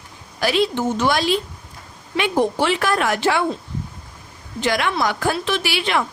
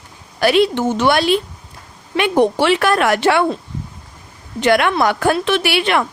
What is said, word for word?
अरे दूध वाली, मैं गोकुल का राजा हूँ, जरा माखन तो दे जा।